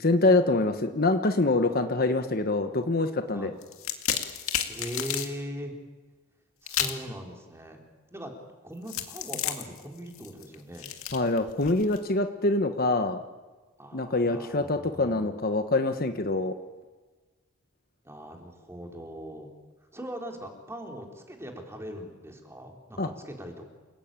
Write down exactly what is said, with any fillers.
全体だと思います。何菓子もロカンタ入りましたけど、どこも美味しかったんで。へえ、そうなんですね。だから小麦かもわかんないけど、小麦ってことですよね。はい、だから小麦が違ってるのか、なんか焼き方とかなのか分かりませんけど。なるほど。それは何ですか、パンをつけてやっぱ食べるんですか？なんかつけたりとか。